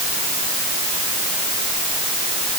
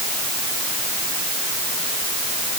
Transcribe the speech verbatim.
(no speech)